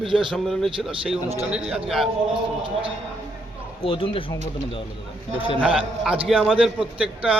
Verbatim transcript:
বিজয় সম্মেলনী ছিল, সেই অনুষ্ঠানেরই আজকে চলছে। কজনকে সংবর্ধনা দেওয়া হলো? হ্যাঁ, আজকে আমাদের প্রত্যেকটা